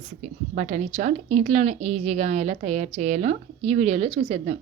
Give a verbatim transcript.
Recipe బఠానీ chat ఇంట్లోనే ఈజీగా ఎలా తయారు చేయాలో ఈ వీడియోలో చూసేద్దాం.